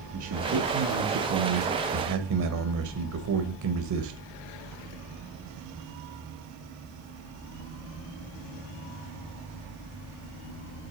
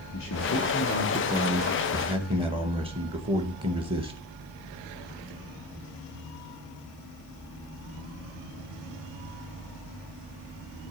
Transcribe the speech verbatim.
You should put him on surprise and have him at our mercy before he can resist.